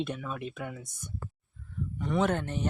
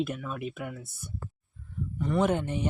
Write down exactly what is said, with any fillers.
ಈಗ ನೋಡಿ ಫ್ರೆಂಡ್ಸ್ ಮೂರನೆಯ